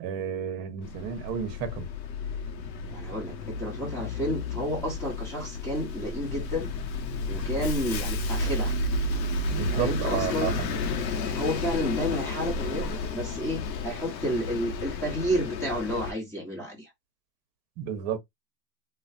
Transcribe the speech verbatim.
آآ من زمان أوي مش فاكره. يعني هاقول لك، أنت لو اتفرجت على الفيلم فهو أصلًا كشخص كان لئيم جدًا، وكان يعني بتاع خدع. يعني بالضبط أنت آه، أصلًا آه. هو فعلًا دايمًا هيحارب الريح، بس إيه، هيحط ال ال التغيير بتاعه اللي هو عايز يعمله عليها. بالضبط.